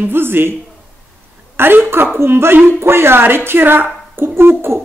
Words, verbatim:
mvuze ariko akumva yuko yarekera kubwuko